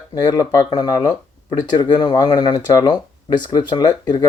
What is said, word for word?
நேரில் பார்க்கணுனாலும் பிடிச்சிருக்குன்னு வாங்கணும்னு நினச்சாலும் டிஸ்கிரிப்ஷனில் இருக்கிற